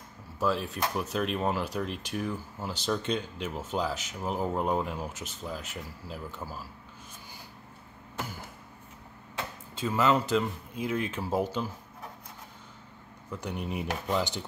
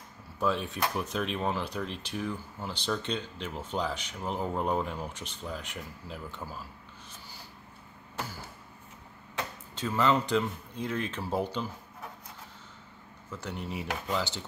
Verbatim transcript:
But if you put thirty-one or thirty-two on a circuit, they will flash. It will overload and will just flash and never come on. To mount them, either you can bolt them, but then you need a plastic